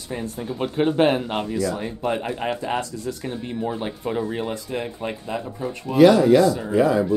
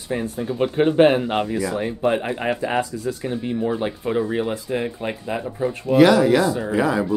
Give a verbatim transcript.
fans think of what could have been, obviously, yeah. but I, I have to ask, is this going to be more like photorealistic, like that approach was? Yeah, yeah, or... yeah. I